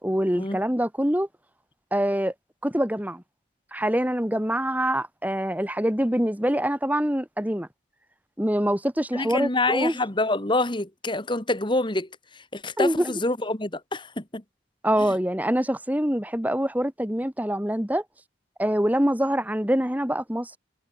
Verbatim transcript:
إمم. والكلام ده كلّه آآ كنت باجمّعه. حاليًا أنا مجمّعة آآ الحاجات دي بالنسبة لي أنا طبعًا قديمة، م ما وصلتش أنا لحوار كان معايا الطقوس حبّة والله ك كنت أجيبهم لِك، اختفوا في ظروف غامضة. آه، يعني أنا شخصيًا باحب أوي حوار التجميع بتاع العملات ده، آآ ولمّا ظهر عندنا هنا بقى في مصر